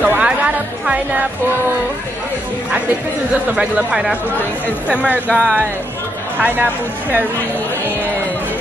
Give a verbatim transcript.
So I got a pineapple. I think this is just a regular pineapple drink. And Simmer got pineapple cherry and